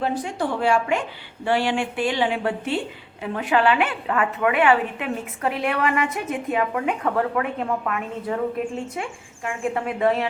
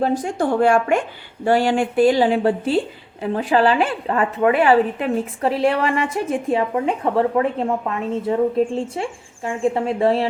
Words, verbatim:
બનશે। તો હવે આપણે દહીં અને તેલ અને બધી મસાલાને હાથ વડે આવી રીતે મિક્સ કરી લેવાના છે, જેથી આપણને ખબર પડે કે એમાં પાણીની જરૂર કેટલી છે, કારણ કે તમે દહીં